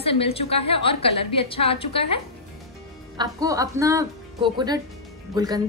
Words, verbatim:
से मिल चुका है और कलर भी अच्छा आ चुका है। आपको अपना कोकोनट गुलकंद